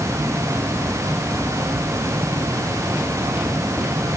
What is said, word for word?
(no speech)